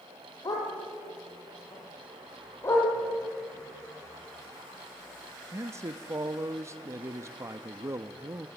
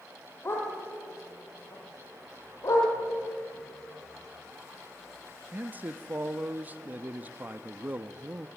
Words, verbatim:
Hence it follows that it is by the will of Lord